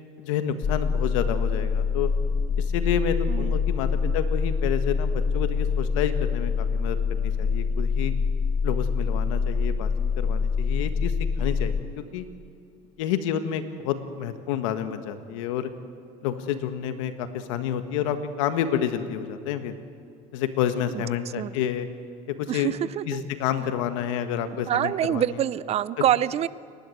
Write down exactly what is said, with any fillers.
जो है नुकसान बहुत ज़्यादा हो जाएगा। तो इसीलिए मैं तो कहूँगा कि माता-पिता को ही पहले से ना बच्चों को देखिए सोशलाइज़ करने में काफ़ी मदद करनी चाहिए। खुद ही लोगों से मिलवाना चाहिए, बातचीत करवानी चाहिए, ये चीज़ सिखानी चाहिए क्योंकि यही जीवन में एक बहुत महत्वपूर्ण बाद में बन जाती है और लोगों से जुड़ने में काफ़ी आसानी होती है और आपके काम भी बड़े जल्दी हो जाते हैं फिर। जैसे कॉलेज में असाइनमेंट अच्छा। चाहिए या कुछ किसी से काम करवाना है, अगर आपको हाँ, असाइनमेंट नहीं करवानी है, बिल्कुल अ, तो कॉलेज में